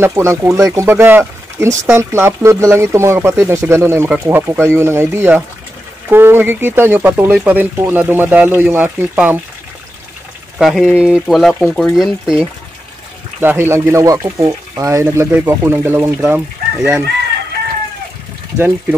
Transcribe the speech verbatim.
na po ng kulay. Kumbaga, instant na upload na lang ito mga kapatid. Nang sa ganun ay makakuha po kayo ng idea. Kung nakikita nyo, patuloy pa rin po na dumadalo yung aking pump kahit wala pong kuryente. Dahil ang ginawa ko po ay naglagay po ako ng dalawang drum. Ayan. Diyan,